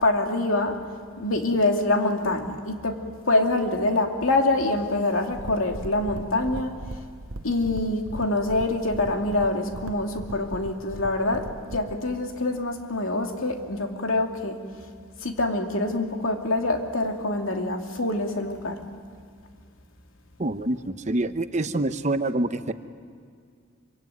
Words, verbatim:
para arriba y ves la montaña, y te puedes salir de la playa y empezar a recorrer la montaña y conocer y llegar a miradores como súper bonitos. La verdad, ya que tú dices que eres más como de bosque, yo creo que si también quieres un poco de playa, te recomendaría full ese lugar. Oh, buenísimo. Sería, e- eso me suena como que está